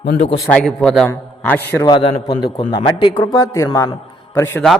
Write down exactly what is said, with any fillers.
ముందుకు సాగిపోదాం, ఆశీర్వాదాన్ని పొందుకుందాం. అట్టి కృపా తీర్మానం పరిశుద్ధాత్మ